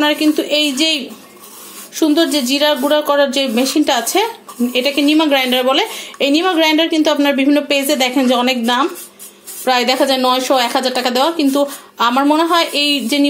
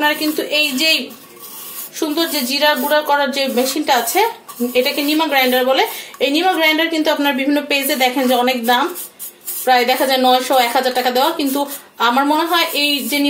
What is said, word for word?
আপনারা কিন্তু এই যে সুন্দর যে জিরা গুঁড়া করার যে মেশিনটা আছে এটাকে নিমা গ্রাইন্ডার বলে। এই নিমা গ্রাইন্ডার কিন্তু আপনার বিভিন্ন পেজে দেখেন যে অনেক দাম, প্রায় দেখা যায় নয়শো এক হাজার টাকা দেওয়া, কিন্তু আমার মনে হয় এই যে